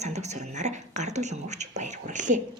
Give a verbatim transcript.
сандуг сурнаар гардуулан өгч баяр хүргэлээ.